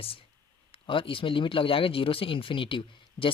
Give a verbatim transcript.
और इसमें लिमिट लग जाएगा जीरो से इन्फिनिटी।